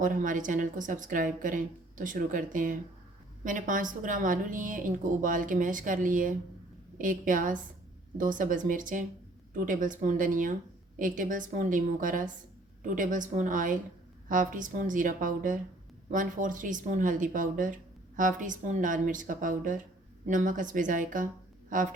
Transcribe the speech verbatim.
और हमारे चैनल को सब्सक्राइब करें। तो शुरू करते हैं। मैंने पाँच सौ ग्राम आलू लिए हैं, इनको उबाल के मैश कर लिए। एक प्याज, दो सब्ज़ मिर्चें, टू टेबलस्पून धनिया, एक टेबलस्पून नींबू का रस, two tablespoon oil, half tea spoon ज़ीरा powder, one fourth tea spoon हल्दी पाउडर, हाफ़ टी स्पून लाल मिर्च का पाउडर, नमक हस्बे ज़ायका, हाफ़